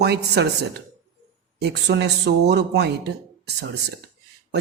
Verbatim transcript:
point સડસઠ એકસો ને સોળ પોઈન્ટ સડસઠ